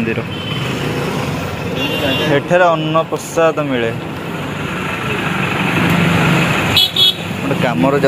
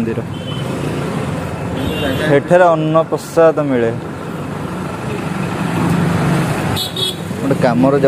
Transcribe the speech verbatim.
मंदिर एठे अन्न प्रसाद मिले गोटे कमर